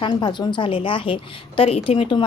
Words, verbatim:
छान भाजून झालेल्या आहेत. तर इथे मी तुम्हाला